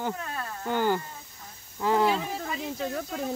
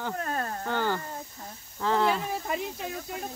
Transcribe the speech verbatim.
어. 어. 어.